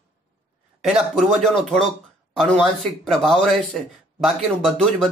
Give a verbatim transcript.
એના પૂર્વજોનો થોડોક આનુવાંશિક પ્રભાવ રહેશે, બાકીનું બધું જ